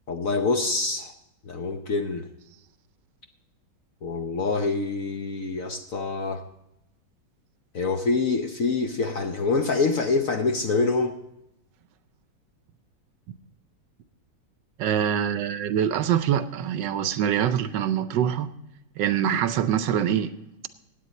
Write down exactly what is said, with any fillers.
والله بص، ده ممكن. والله يا اسطى، هو في في في حل، هو ينفع ينفع ينفع نميكس ما بينهم؟ آه للأسف لأ، يعني والسيناريوهات اللي كانت مطروحة إن حسب مثلا إيه،